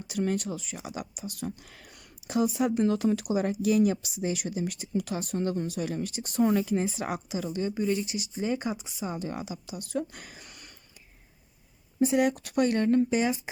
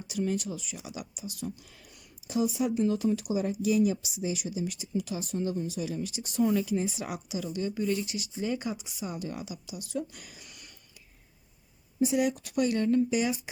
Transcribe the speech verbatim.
arttırmaya çalışıyor adaptasyon. Kalıtsal dilinde otomatik olarak gen yapısı değişiyor demiştik. Mutasyonda bunu söylemiştik. Sonraki nesle aktarılıyor. Biyolojik çeşitliliğe katkı sağlıyor adaptasyon. Mesela kutup ayılarının beyaz